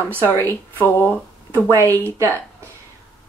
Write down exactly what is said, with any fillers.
I'm sorry for the way that